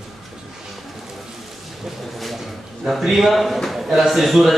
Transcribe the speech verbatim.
La prima è la stesura